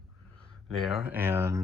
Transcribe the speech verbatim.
there, and